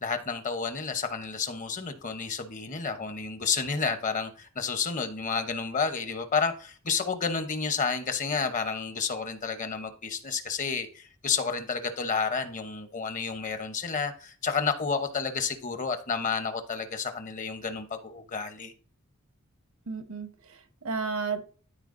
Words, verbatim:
lahat ng tauhan nila sa kanila sumusunod, kung ano yung sabihin nila, kung ano yung gusto nila, parang nasusunod, yung mga gano'ng bagay, 'di ba? Parang gusto ko gano'n din yung sa'kin kasi nga parang gusto ko rin talaga na mag-business kasi gusto ko rin talaga tularan yung kung ano yung meron sila, tsaka nakuha ko talaga siguro at namana ko talaga sa kanila yung gano'ng pag-uugali. Mm. Ah